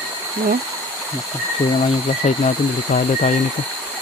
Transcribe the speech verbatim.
Ayan. Nakasuyo na lang yung flashlight natin. Delikado tayo nito.